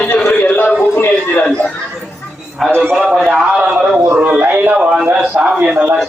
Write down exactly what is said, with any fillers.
எல்லாரும் புக்குன்னு எழுதிடாங்க. அது போல கொஞ்சம் ஆரம்பரை ஒரு லைனா வாங்க, சாமியை நல்லா